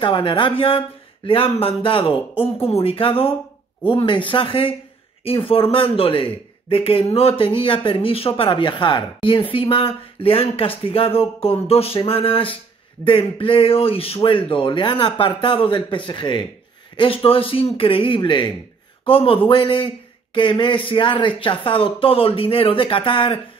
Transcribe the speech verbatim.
estaba en Arabia, le han mandado un comunicado, un mensaje, informándole de que no tenía permiso para viajar. Y encima le han castigado con dos semanas de empleo y sueldo. Le han apartado del P S G. Esto es increíble. ¿Cómo duele que Messi ha rechazado todo el dinero de Qatar